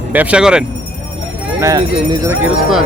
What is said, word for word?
ব্যবসা করেন না? নিজেরা গৃহস্থ